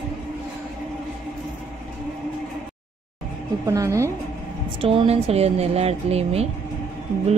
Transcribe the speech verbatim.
இப்போ நான் ஸ்டோனுன்னு சொல்லியிருந்தேன் எல்லா இடத்துலையுமே ப்ளூ